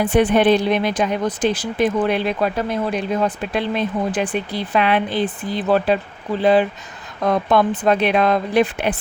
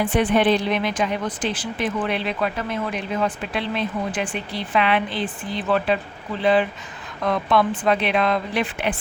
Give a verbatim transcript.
है रेलवे में, चाहे वो स्टेशन पे हो, रेलवे क्वार्टर में हो, रेलवे हॉस्पिटल में हो, जैसे कि fan, AC, water cooler, pumps वगैरह, लिफ्ट